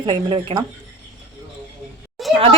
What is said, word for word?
ഫ്ലെയിമിൽ വെക്കണം. അത്